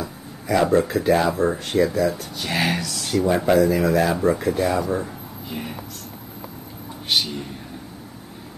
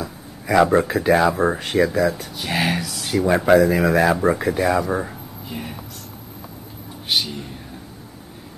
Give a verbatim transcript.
Abracadaver. She had that. Yes. She went by the name of Abracadaver. Yes. She